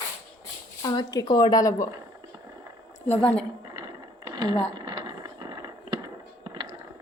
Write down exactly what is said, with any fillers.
আমাকে কোডা লব লবানে লবা